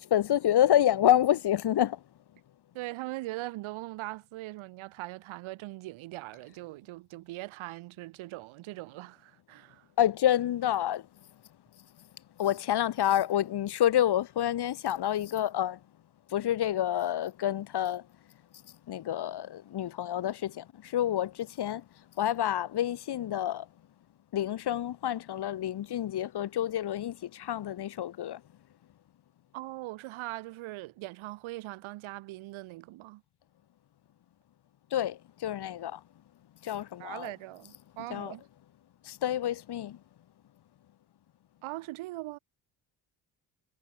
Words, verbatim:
粉丝觉得他眼光不行的。对，他们觉得你都那么大岁数，你要谈就谈个正经一点的，就就就别谈这这种这种了。哎，真的，我前两天我你说这个，我突然间想到一个呃，不是这个跟他那个女朋友的事情，是我之前我还把微信的铃声换成了林俊杰和周杰伦一起唱的那首歌。哦，是他就是演唱会上当嘉宾的那个吗？对，就是那个叫什么啥来着？叫 Stay with me。哦，是这个吗？